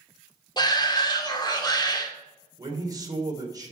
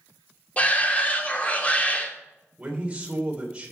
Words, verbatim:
When he saw that